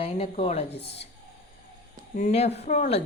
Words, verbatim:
Gynaecologist, nephrologist.